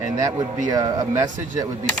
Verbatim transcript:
And that would be a, a message that would be